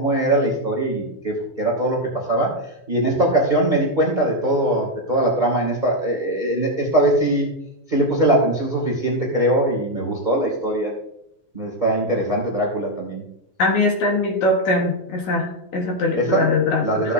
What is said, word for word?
cómo era la historia y qué, qué era todo lo que pasaba. Y en esta ocasión me di cuenta de todo, de toda la trama. En esta, eh, esta vez sí, sí le puse la atención suficiente, creo, y me gustó la historia. Está interesante Drácula también. A mí está en mi top ten esa, esa película ¿Esa? de Drácula. La de Drácula.